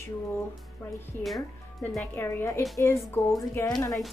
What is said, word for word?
jewel right here, the neck area. It is gold again, and I